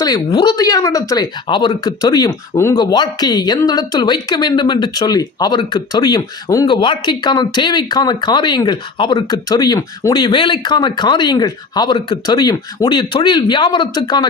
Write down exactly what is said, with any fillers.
இடத்திலே, உறுதியான இடத்திலே அவருக்கு தெரியும். உங்க வாழ்க்கையை எந்த இடத்தில் வைக்க வேண்டும் என்று சொல்லி அவருக்கு தெரியும். உங்க வாழ்க்கைக்கான தேவைக்கான காரியங்கள் அவருக்கு தெரியும். உடைய வேலைக்கான காரியங்கள் அவருக்கு தெரியும். உடைய தொழில் வியாபாரத்துக்கான